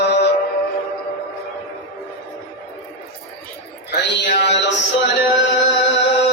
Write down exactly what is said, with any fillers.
حي على الصلاة